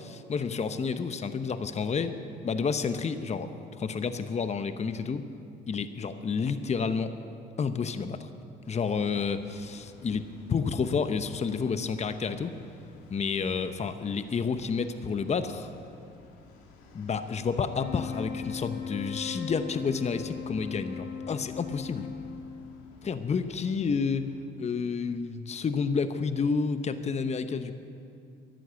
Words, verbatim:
Moi, je me suis renseigné et tout, c'est un peu bizarre parce qu'en vrai, bah de base, Sentry, genre, quand tu regardes ses pouvoirs dans les comics et tout, il est genre littéralement impossible à battre. Genre, euh, il est beaucoup trop fort et son seul défaut, bah, c'est son caractère et tout. Mais enfin, euh, les héros qu'ils mettent pour le battre, bah je vois pas, à part avec une sorte de giga pirouette scénaristique, comment il gagne. Genre, ah, c'est impossible. Frère, Bucky, euh, euh, seconde Black Widow, Captain America du